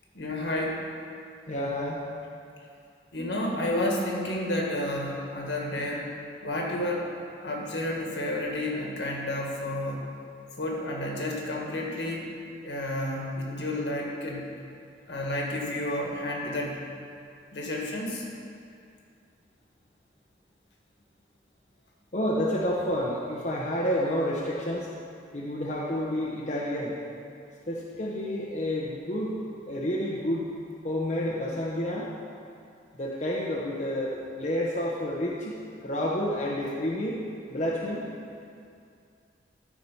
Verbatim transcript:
Yeah, hi. Yeah, hi. You know, I was thinking that uh, other day, what your absolute favorite in kind of uh, food, and I just completely uh, with you like it, uh, like if you hand that receptions. Oh, that's a tough one. If I had a no restrictions, it would have to be Italian. Specifically, a good, a really good homemade lasagna. That kind with uh, layers of rich ragu and creamy blanchiment.